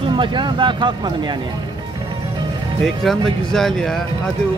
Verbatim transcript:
Bu makineden daha kalkmadım yani. Ekran da güzel ya. Hadi